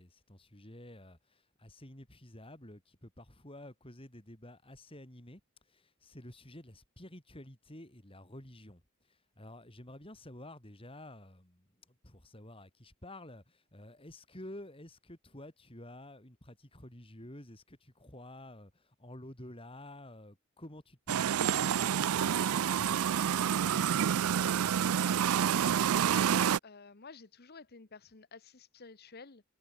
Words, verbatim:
C'est un sujet euh, assez inépuisable qui peut parfois causer des débats assez animés. C'est le sujet de la spiritualité et de la religion. Alors j'aimerais bien savoir déjà, euh, pour savoir à qui je parle, euh, est-ce que, est-ce que toi tu as une pratique religieuse? Est-ce que tu crois euh, en l'au-delà? euh, Comment tu te... Euh, moi j'ai toujours été une personne assez spirituelle.